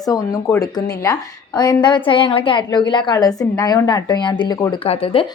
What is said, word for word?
So ഒന്നും കൊടുക്കുന്നില്ല. എന്താ വെച്ചാൽ ഞങ്ങളെ കാറ്റലോഗിൽ ആ കളേഴ്സ് ഉണ്ടായതുകൊണ്ടാണ് കേട്ടോ ഞാൻ അതിൽ കൊടുക്കാത്തത്.